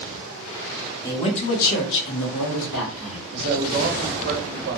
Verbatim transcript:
They went to a church and the boy was baptized.